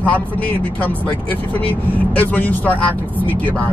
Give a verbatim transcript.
problem for me, it becomes like iffy for me, is when you start acting sneaky about it.